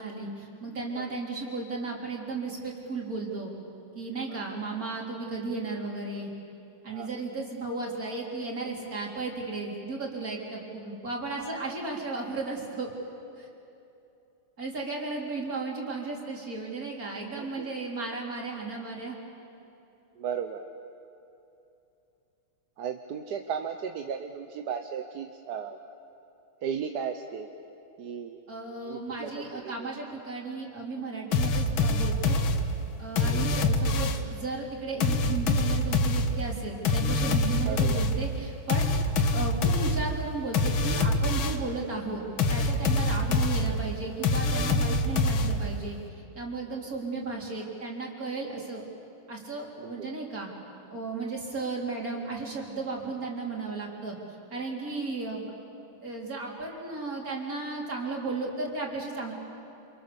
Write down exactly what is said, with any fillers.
मग त्यांना त्यांच्याशी बोलताना आपण एकदम रिस्पेक्टफुल बोलतो की नाही का, मामा तुम्ही कधी येणार वगैरे. आणि जर इथंच भाऊ असला, ए तू येणार आहेस का, पळ तिकडे, देऊ का तुला एक टप्पू, आपण असं अशी भाषा वापरत असतो. आणि सगळ्या घरात बहीण भावांची भाषाच तशी आहे, म्हणजे नाही का एकदम म्हणजे मारा माऱ्या हाना माऱ्या. बरोबर. आणि तुमच्या कामाच्या ठिकाणी तुमची भाषेची अ, शैली काय असते? की अ, तुम्ही कुठल्या माझी अ, पद्धतीने कामाच्या ठिकाणी अ, मी मराठीमध्येच अ, बोलते. अ, आणि सपोज जर तिकडे इंडिपेंडंट कोणती व्यक्ती असेल तर त्यांच्याशी हिंदीमध्ये बरोबर. बोलते. पण अ, खूप विचार करून बोलते की आपण जे बोलत आहोत त्याचा त्यांना राग नाही यायला पाहिजे किंवा त्यांना वाईट नाही वाटलं पाहिजे. त्यामुळे एकदम सौम्य भाषेत त्यांना कळेल असं, असं म्हणजे नाही का, अ, म्हणजे सर, मॅडम असे शब्द वापरून त्यांना म्हणावं लागतं. कारण की अ, जर आपण अ, त्यांना चांगलं बोललो तर ते आपल्याशी चांगलं